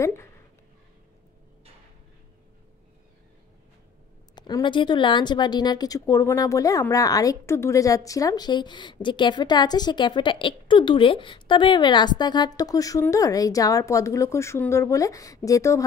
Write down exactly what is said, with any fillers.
আমরা যেহেতু লাঞ্চ বা ডিনার কিছু করব না বলে আমরা আরেকটু দূরে যাচ্ছিলাম, সেই যে ক্যাফেটা আছে সেই ক্যাফেটা একটু দূরে, তবে রাস্তাঘাট তো খুব সুন্দর, এই যাওয়ার পথগুলো খুব সুন্দর বলে যেতেও